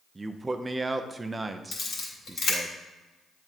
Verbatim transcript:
You put me out tonight, he said.